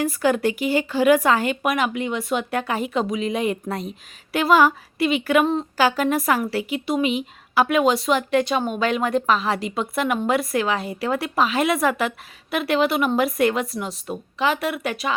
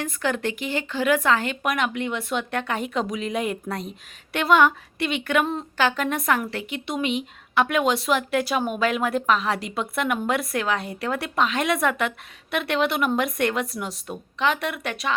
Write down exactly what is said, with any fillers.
Sense करते की हे खरंच आहे, पण आपली वसू आत्या काही कबुलीला येत नाही. तेव्हा ती विक्रम काकांना सांगते की तुम्ही आपल्या वसू आत्याच्या मोबाईलमध्ये पहा, दीपकचा नंबर सेव्ह आहे. तेव्हा ते पाहायला जातात तर तेव्हा तो नंबर सेव्हच नसतो. का तर त्याच्या